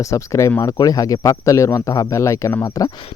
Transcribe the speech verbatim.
Subscribe ಮಾಡ್ಕೊಳ್ಳಿ. ಹಾಗೆ ಪಕ್ಕದಲ್ಲಿರುವಂತಹ bell icon ಮಾತ್ರ